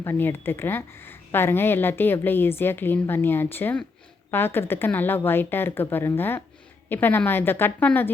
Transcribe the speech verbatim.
பண்ணி எடுத்துக்கிறேன். பாருங்கள் எல்லாத்தையும் எவ்வளோ ஈஸியாக க்ளீன் பண்ணியாச்சு. பார்க்குறதுக்கு நல்லா ஒயிட்டாக இருக்குது பாருங்கள். இப்போ நம்ம இதை கட் பண்ணதையும்